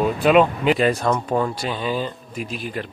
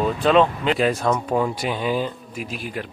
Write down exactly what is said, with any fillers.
तो चलो गाइस हम पहुंचे हैं दीदी के घर।